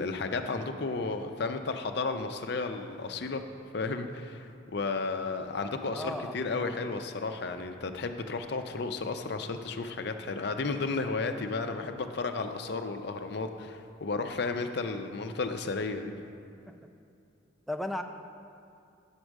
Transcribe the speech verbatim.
الحاجات عندكم فاهم انت الحضاره المصريه الاصيله فاهم. وعندكم اثار اه كتير قوي حلوه الصراحه، يعني انت تحب تروح تقعد في الاقصر اصلا عشان تشوف حاجات حلوه. دي من ضمن هواياتي بقى، انا بحب اتفرج على الاثار والاهرامات وبروح فاهم انت المناطق الاثريه. طب انا